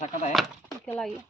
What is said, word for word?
Saca daí. Fica lá aí.